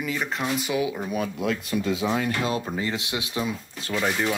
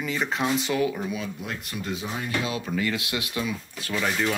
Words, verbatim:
need a console or want like some design help or need a system, that's what I do.